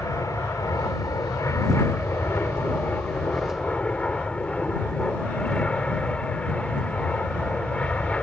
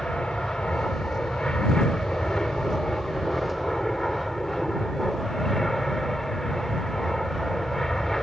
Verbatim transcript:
(no speech)